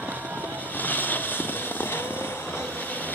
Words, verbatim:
(no speech)